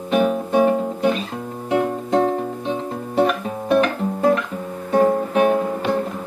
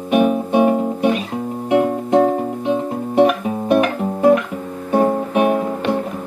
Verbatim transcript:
(no speech)